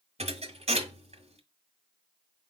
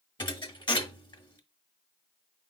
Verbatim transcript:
(no speech)